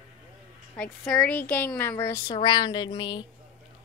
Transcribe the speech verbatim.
Like thirty gang members surrounded me.